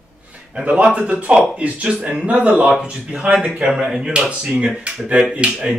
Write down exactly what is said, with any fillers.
And the light at the top is just another light which is behind the camera, and you're not seeing it, but that is a